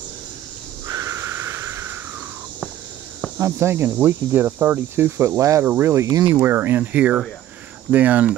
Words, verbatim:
I'm thinking if we could get a thirty-two foot ladder really anywhere in here, oh, yeah. then